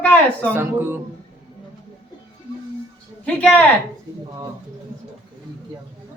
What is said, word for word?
काय शंकू ठीक आहे.